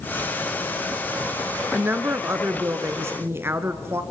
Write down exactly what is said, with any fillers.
A number of other buildings in the outer quad